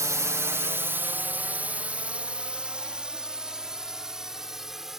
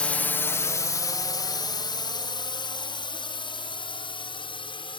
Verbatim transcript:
(no speech)